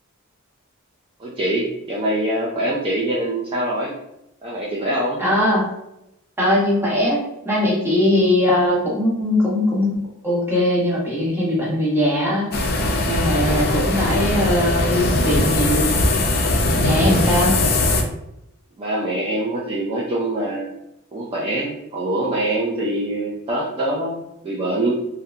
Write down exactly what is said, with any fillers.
Ủa chị, dạo này à, khỏe không chị? Gia đình sao rồi? Ba mẹ chị khỏe không? ờ ờ chị khỏe. Ba mẹ chị thì ờ, cũng cũng cũng ok, nhưng mà bị hay bị bệnh người già á, nên là cũng phải ờ, đi bệnh viện nhiều. Nhà em sao? Ba mẹ em á thì nói chung là cũng khỏe. Hồi bữa mẹ em thì Tết đó bị bệnh.